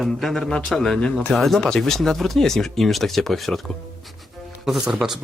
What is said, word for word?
ten trener na czele, nie? No, ty, ale no patrz, jak wyszli na dwór, to nie jest im już tak ciepło jak w środku. No to co, chyba